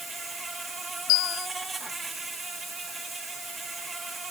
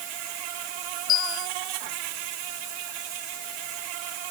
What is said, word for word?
(no speech)